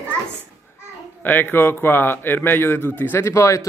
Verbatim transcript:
Ecco qua, è il meglio di tutti. Senti poi